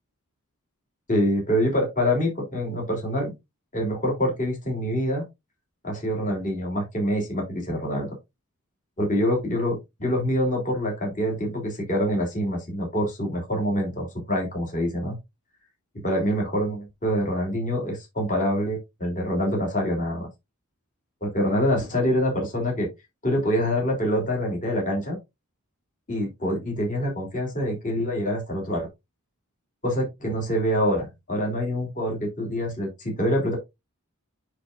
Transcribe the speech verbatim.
Sí, pero yo, pa- para mí, por- en lo personal, el mejor jugador que he visto en mi vida ha sido Ronaldinho, más que Messi, más que Cristiano Ronaldo. Porque yo, lo- yo, lo- yo los mido no por la cantidad de tiempo que se quedaron en la cima, sino por su mejor momento, su prime, como se dice, ¿no? Y para mí el mejor momento de Ronaldinho es comparable al de Ronaldo Nazario nada más. Porque Ronaldo Nazario era una persona que tú le podías dar la pelota en la mitad de la cancha y, po- y tenías la confianza de que él iba a llegar hasta el otro arco, cosa que no se ve ahora. Ahora no hay ningún jugador que tú digas, le- si te doy la pelota.